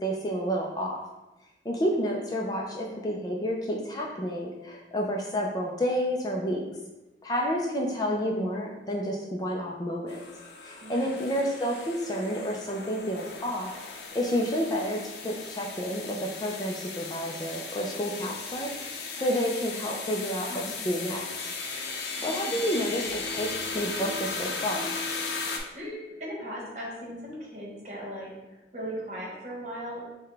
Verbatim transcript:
they seem a little off. And keep notes or watch if the behavior keeps happening over several days or weeks. Patterns can tell you more than just one-off moments. And if you're still concerned or something feels off, it's usually better to check in with a program supervisor or school counselor so they can help figure out what to do next. What have you noticed with kids you've worked with so far? In the past, I've seen some kids get like really quiet for a while